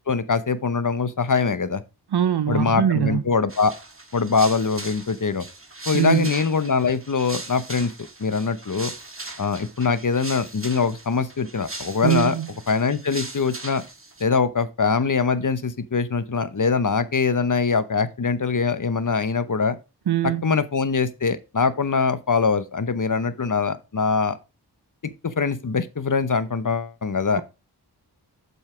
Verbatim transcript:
కూర్చొని కాసేపు ఉండడం కూడా సహాయమే గదా! అవును. వాడి వాస్తవమే మాటలు గదా! వింటూ వాడి బా వాడి బాధలు వింటూ చేయడం. సో, ఇలాగే హ్మ్. నేను గూడా నా లైఫ్‌లో నా ఫ్రెండ్స్ మీరన్నట్లు ఆహ్, ఇప్పుడు నాకేదన్నా నిజంగా ఒక సమస్యొచ్చినా, ఒకవేళ హ్మ్. ఒక ఫైనాన్షియల్ ఇష్యూ వచ్చినా, లేదా ఒక ఫ్యామిలీ ఎమర్జెన్సీ సిట్యుయేషన్ వచ్చినా, లేదా నాకే ఏదన్నా ఈ ఒక యాక్సిడెంటల్‌గా ఏమన్నా అయినా కూడా హ్మ్. టక్కుమని ఫోను జేస్తే నాకున్న ఫాలోవర్స్ అంటే మీరన్నట్లు నా నా థిక్ ఫ్రెండ్స్, బెస్ట్ ఫ్రెండ్స్ అంటుంటాం గదా!